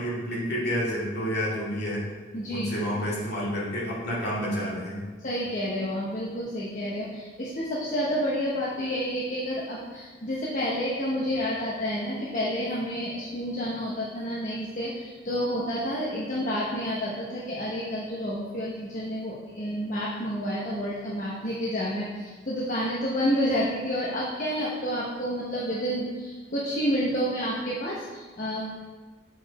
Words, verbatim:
Blinkit या Zepto या जो भी है, उन जी। सेवाओं का इस्तेमाल करके अपना काम बचा रहे हैं। सही कह रहे हो आप, बिल्कुल सही कह रहे हो। इसमें सबसे ज़्यादा बढ़िया बात तो यही है कि अगर अब जैसे पहले का मुझे याद आता है ना कि पहले हमें स्कूल जाना होता था ना नेक्स्ट डे, तो होता था एकदम रात में याद आता था कि अरे कल तो ज्योग्राफी वाली टीचर ने वो मैप मंगवाया था, वर्ल्ड का मैप लेके जाना है। तो दुकानें तो बंद हो जाती थी, और अब क्या है, अब तो आपको मतलब विद इन कुछ ही मिनटों में आपके पास